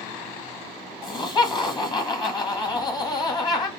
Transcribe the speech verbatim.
(no speech)